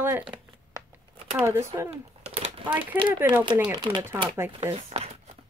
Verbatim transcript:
Oh, this one? Well, I could have been opening it from the top like this.